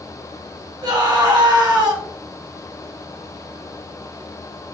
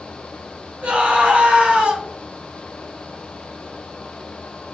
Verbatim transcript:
Ah!